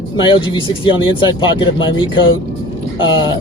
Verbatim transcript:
My L G V sixty on the inside pocket of my Recoat uh,